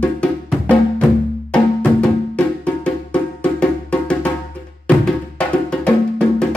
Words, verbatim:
(no speech)